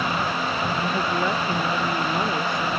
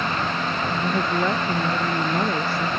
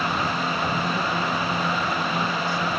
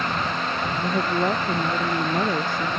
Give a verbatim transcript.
I have left and I'm getting emotion.